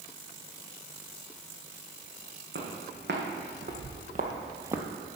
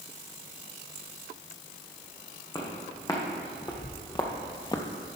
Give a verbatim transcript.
(no speech)